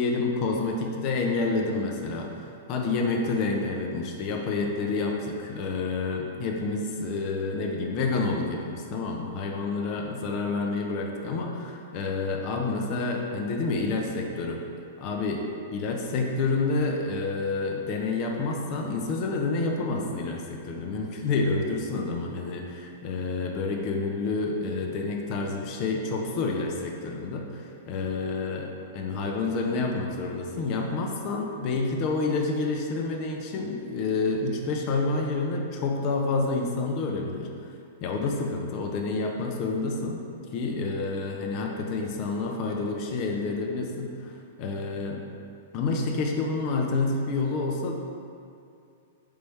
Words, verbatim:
Diyelim kozmetikte engelledim mesela. Hadi yemekte de engelledin, işte yapay etleri yaptık. Ee, hepimiz e, ne bileyim vegan olduk hepimiz, tamam mı? Hayvanlara zarar vermeyi bıraktık ama e, abi mesela hani dedim ya, ilaç sektörü. Abi ilaç sektöründe e, deney yapmazsan insan üzerinde deney yapamazsın ilaç sektöründe. Mümkün değil, öldürsün adamı. Yani e, böyle gönüllü e, denek tarzı bir şey çok zor ilaç sektöründe. E, yani hayvan üzerinde yapmak zorundasın. Yapmazsan belki de o ilacı geliştiremediğin için üç beş hayvan yerine çok daha fazla insan da ölebilir. Ya o da sıkıntı. O deneyi yapmak zorundasın ki e, hani hakikaten insanlığa faydalı bir şey elde edebilirsin. E, ama işte keşke bunun alternatif bir yolu olsa